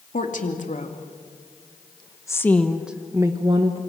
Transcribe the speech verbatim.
fourteenth row. Seamed, make one